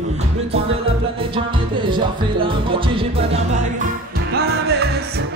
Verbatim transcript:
Le tour de la planète, j'en ai déjà fait la moitié, j'ai pas d'amaille.